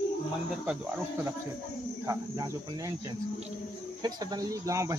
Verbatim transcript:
मंदिर का द्वार उस तरफ से था जहाँ से ऊपर ने एंट्रेंस की। फिर सडनली गाँव